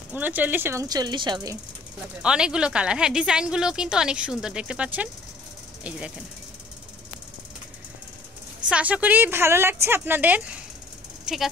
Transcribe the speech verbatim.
উনচল্লিশ এবং চল্লিশ হবে, অনেকগুলো কালার। হ্যাঁ ডিজাইনগুলো কিন্তু অনেক সুন্দর দেখতে পাচ্ছেন, এই যে দেখেন। সো আশা করি ভালো লাগছে আপনাদের, ঠিক আছে।